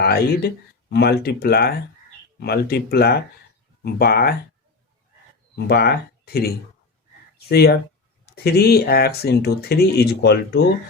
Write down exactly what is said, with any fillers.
divide multiply multiply by by three. So here three x into three is equal to